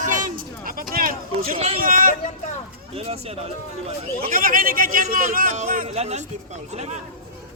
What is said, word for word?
Apat yan. Ilan siya? Huwag ka makinig ka dyan, Ron. Ilan? Ilan?